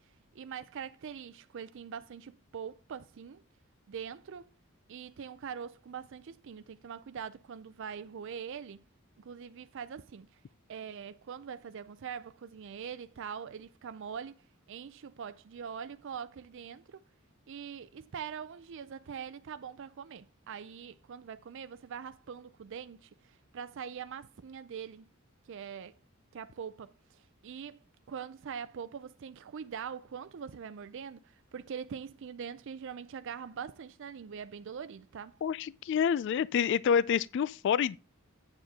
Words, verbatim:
e mais característico. Ele tem bastante polpa, assim, dentro, e tem um caroço com bastante espinho. Tem que tomar cuidado quando vai roer ele. Inclusive, faz assim, é, quando vai fazer a conserva, cozinha ele e tal, ele fica mole, enche o pote de óleo, coloca ele dentro e espera uns dias até ele tá bom pra comer. Aí, quando vai comer, você vai raspando com o dente pra sair a massinha dele, que é, que é a polpa. E quando sai a polpa, você tem que cuidar o quanto você vai mordendo, porque ele tem espinho dentro e geralmente agarra bastante na língua e é bem dolorido, tá? Poxa, que resenha. Tem, então ele tem espinho fora e